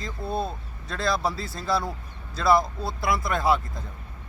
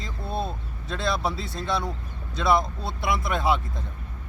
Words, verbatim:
ਕਿ ਉਹ ਜਿਹੜੇ ਆ ਬੰਦੀ ਸਿੰਘਾਂ ਨੂੰ ਜਿਹੜਾ ਉਹ ਤੁਰੰਤ ਰਿਹਾ ਕੀਤਾ ਜਾਵੇ।